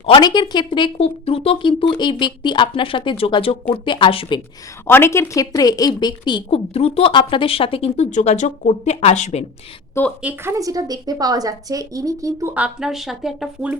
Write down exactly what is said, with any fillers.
অনেকের ক্ষেত্রে খুব দ্রুত কিন্তু এই ব্যক্তি আপনার সাথে যোগাযোগ করতে আসবেন। অনেকের ক্ষেত্রে এই ব্যক্তি খুব দ্রুত আপনাদের সাথে কিন্তু যোগাযোগ করতে আসবেন। তো এখানে যেটা দেখতে পাওয়া যাচ্ছে, ইনি কিন্তু আপনার সাথে একটা ফুল